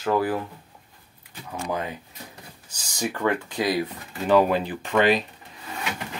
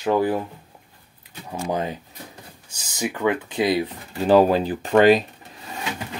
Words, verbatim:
show you on my secret cave. You know, when you pray